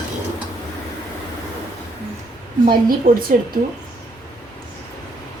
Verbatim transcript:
മല്ലി പൊടിച്ചെടുത്തു,